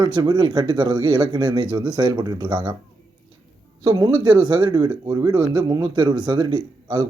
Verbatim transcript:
லட்சம் வீடுகள் கட்டித்தரதுக்கு இலக்கு நிர்ணயித்து வந்து செயல்பட்டுக்கிட்டு இருக்காங்க. ஸோ முந்நூற்றி அறுபது சதுரடி வீடு, ஒரு வீடு வந்து முந்நூற்றி அறுபது சதுரடி, அது